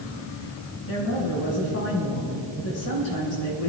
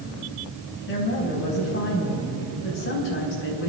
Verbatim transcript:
Their mother was a fine woman, but sometimes they waited